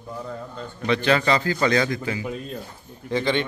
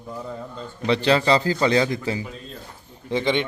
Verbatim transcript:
ਬਾਹਰ ਆਇਆ ਹੁੰਦਾ। ਬੱਚਾ ਕਾਫੀ ਪਲਿਆ ਦਿੱਤੇ ਨੇ ਇੱਕ ਵਾਰੀ